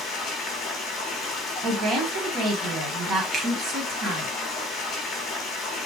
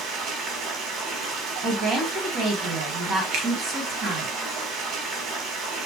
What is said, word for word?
A Grantham graveyard without troops or talent.